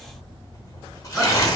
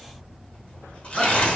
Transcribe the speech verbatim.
(no speech)